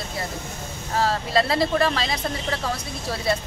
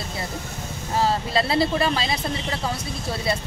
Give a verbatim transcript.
వీళ్ళందరినీ కూడా మైనర్స్ అందరికీ కూడా కౌన్సిలింగ్ ఇచ్చి వదిలేస్తారు.